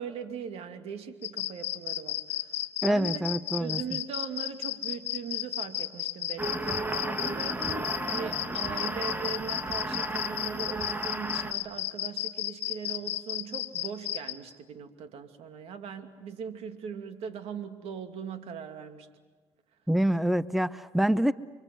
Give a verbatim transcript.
öyle değil yani değişik bir kafa yapıları var. Ben Evet, de evet doğru diyorsun. gözümüzde onları çok büyüttüğümüzü fark etmiştim belli bir süre sonra ve hani ailelerine karşı tavırları olsun, dışarıda arkadaşlık ilişkileri olsun çok boş gelmişti bir noktadan sonra ya. Ben bizim kültürümüzde daha mutlu olduğuma karar vermiştim. Değil mi? Evet ya bende de